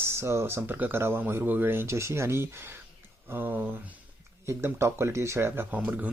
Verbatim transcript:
संपर्क करावा मयूरभाऊ वेळे यांच्याशी आणि एकदम टॉप क्वालिटीच्या शेळ्या आपल्या फार्मवर घेऊन